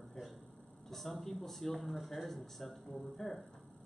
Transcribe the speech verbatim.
repair. To some people, sealed and repair is an acceptable repair.